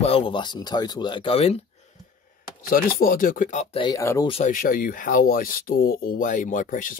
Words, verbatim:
twelve of us in total that are going. So I just thought I'd do a quick update, and I'd also show you how I store or weigh my precious